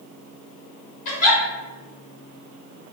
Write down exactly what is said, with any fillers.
(no speech)